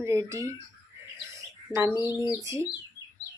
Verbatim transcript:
Ready, নামিয়ে নিয়েছি।